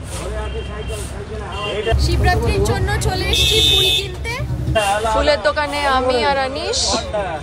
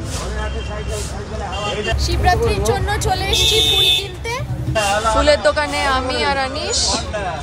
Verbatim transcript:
শিবরাত্রির জন্য চলে এসেছি ফুল কিনতে। ফুলের দোকানে আমি আর আনিশ